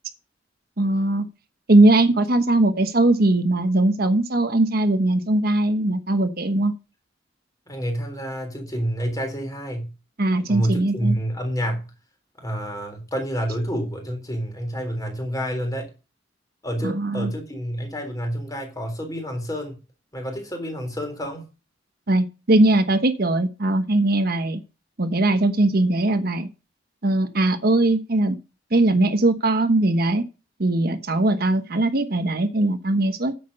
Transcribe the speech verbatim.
Ờ, hình như anh có tham gia một cái show gì mà giống giống show Anh Trai Vượt Ngàn Chông Gai mà tao vừa kể, đúng không? Anh ấy tham gia chương trình Anh Trai Say Hi, À, chương một trình chương như thế. trình âm nhạc, ờ, coi như là đối thủ của chương trình Anh Trai Vượt Ngàn Chông Gai luôn đấy. Ở À, chương ở chương trình Anh Trai Vượt Ngàn Chông Gai có Soobin Hoàng Sơn. Mày có thích Soobin Hoàng Sơn không? vậy, đương nhiên là tao thích rồi. Tao hay nghe bài, một cái bài trong chương trình đấy là bài ờ, À ơi, hay là đây là mẹ ru con gì đấy. Thì ờ, cháu của tao khá là thích bài đấy, nên là tao nghe suốt.